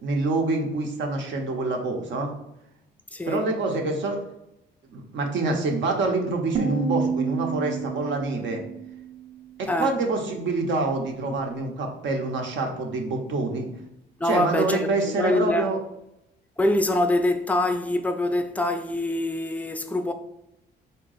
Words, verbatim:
nel luogo in cui sta nascendo quella cosa, sì. Però le cose che so... Martina, se vado all'improvviso in un bosco, in una foresta con la neve, e eh. quante possibilità ho di trovarmi un cappello, una sciarpa o dei bottoni? No, cioè, vabbè, ma dovrebbe cioè, essere quelle, proprio... Quelli sono dei dettagli, proprio dettagli scrupolosi.